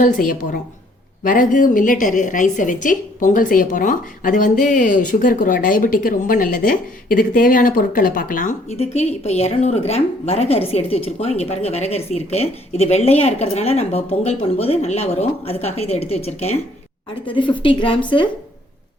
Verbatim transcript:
பொங்கல் செய்ய போகிறோம். வரகு மில்லட் ரைஸை வச்சு பொங்கல் செய்ய போகிறோம். அது வந்து சுகருக்கு டயபெட்டிக்கு ரொம்ப நல்லது. இதுக்கு தேவையான பொருட்களை பார்க்கலாம். இதுக்கு இப்போ இரநூறு கிராம் வரகு அரிசி எடுத்து வச்சுருக்கோம். இங்கே பாருங்கள், வரகு அரிசி இருக்குது. இது வெள்ளையாக இருக்கிறதுனால நம்ம பொங்கல் பண்ணும்போது நல்லா வரும், அதுக்காக இதை எடுத்து வச்சுருக்கேன். அடுத்தது ஃபிஃப்டி கிராம்ஸு